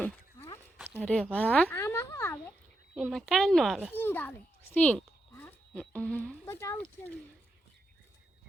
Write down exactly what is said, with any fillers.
અરે વાહ, આમાં શું આવે? એમાં કાંઈ ન આવે, સિંગ આવે. સિંગ બતાવું છે.